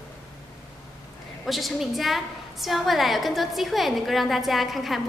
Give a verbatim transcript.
我是陈敏佳，希望未来有更多机会能够让大家看看不